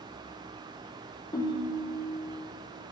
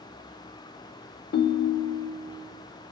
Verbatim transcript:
(no speech)